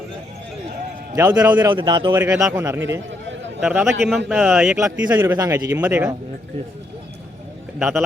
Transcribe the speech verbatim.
जाऊ दे राहू दे राहू दे दात वगैरे काही दाखवणार नाही ते. तर दादा किंमत एक लाख तीस हजार रुपये सांगायची किंमत आहे का दाताला?